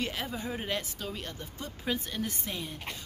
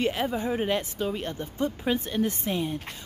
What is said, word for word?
You ever heard of that story of the footprints in the sand?